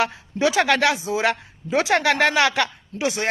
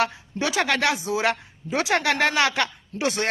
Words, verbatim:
ndochanga ndazora ndochanga ndanaka ndozoya